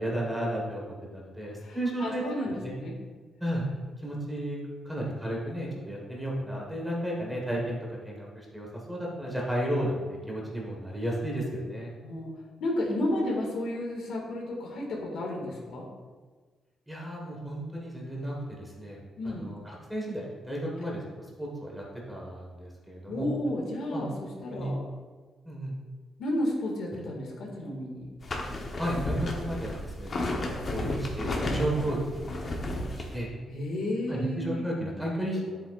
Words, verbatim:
やだな、なんて思ってたので、ステージをあ、変えてそうなんですもね、ね。うん、気持ちかなり軽くね、ちょっとやってみようかな。で、何回かね、体験とか見学して良さそうだったら、じゃあ入ろうなんて気持ちにもなりやすいですよね。うん、なんか今まではそういうサークルとか入ったことあるんですか？いや、もうほんとに全然なくてですね、うん。あの、学生時代、大学はい。までずっとスポーツはやってたんですけれども、おお、じゃまあ、あ、そしたら、特にうんうん。何のスポーツやってたんですか？ちなみに。はい、大学まではですね、ずっと高校にして陸上競技をやってまして、まあ、陸上へえ。競技の短距離走